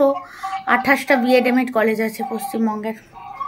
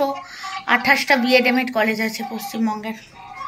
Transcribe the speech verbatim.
আঠাশটা B Ed M.Ed. college আছে পশ্চিমবঙ্গের।